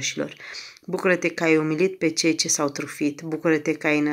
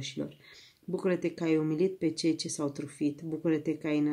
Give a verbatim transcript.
Bucură-te că ai umilit pe cei ce s-au trufit, bucură-te că ai